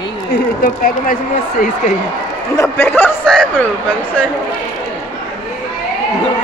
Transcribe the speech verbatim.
Então pega mais uma cesca aí. Não, pega você, bro. Pega você.